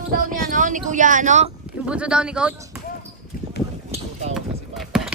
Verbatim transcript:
Daw ni ano, ni Kuya ano? Yung bunso daw ni Coach?